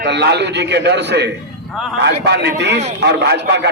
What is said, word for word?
तो लालू जी के डर से भाजपा नीतीश और भाजपा का